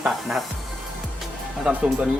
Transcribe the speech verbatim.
ตัดนะครับมาซัมซุงตัวนี้